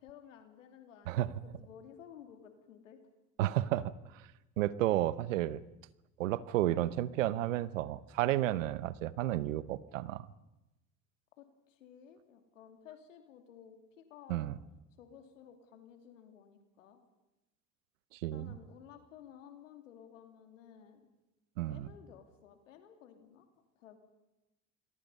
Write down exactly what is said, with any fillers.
배우면 안 되는 거 아니야? 왠지 머리 서는 것 같은데. 근데 또 사실 올라프 이런 챔피언 하면서 사리면은 아직 하는 이유가 없잖아. 그치? 약간 패시브도 피가 응, 적을수록 강해지는 거니까. 그치. 나는 올라프는 한 번 들어가면은 응. 빼는 게 없어. 빼는 거 있나? 잘